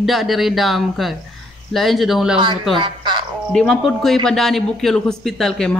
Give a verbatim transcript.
Tidak diredam ka. Lain sa dahong lawas mo to. Di man pod ko ipadani Bukidnon hospital kay